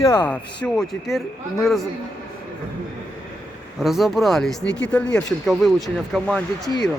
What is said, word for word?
Да, все, теперь мы раз... разобрались. Никита Левченко вилучення в команді Тіра.